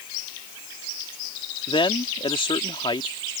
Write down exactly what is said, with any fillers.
Then, at a certain height,